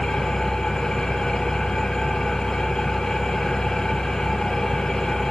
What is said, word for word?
(no speech)